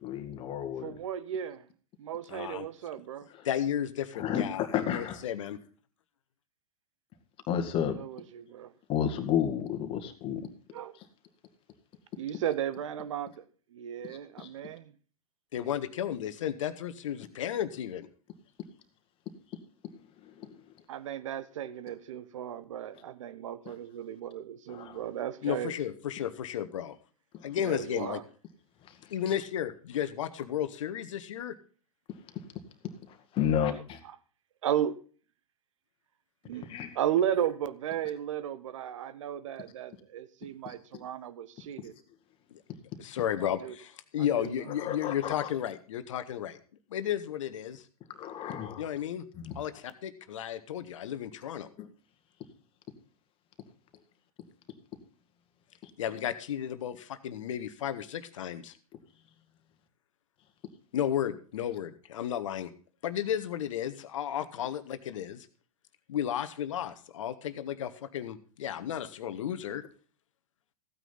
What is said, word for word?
Lee Norwood. For what year? Most hated, um, what's up, bro? That year's different, yeah. I don't know what to say, man. What's up? What was you, bro? What's good? What's good? You said they ran him out. The, yeah, I mean. They wanted to kill him. They sent death threats to his parents, even. I think that's taking it too far, but I think motherfuckers really wanted the Super Bowl. That's crazy. No, for sure, for sure, for sure, bro. A game is a game. Like, even this year, did you guys watch the World Series this year? No. A, a little, but very little. But I, I know that, that it seemed like Toronto was cheated. Sorry, bro. Yo, you, you, you're, you're talking right. You're talking right. It is what it is. You know what I mean? I'll accept it because I told you I live in Toronto. Yeah, we got cheated about fucking maybe five or six times. No word, no word. I'm not lying. But it is what it is. I'll, I'll call it like it is. We lost, we lost. I'll take it like a fucking, yeah, I'm not a sore loser.